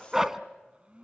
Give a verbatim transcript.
(no speech)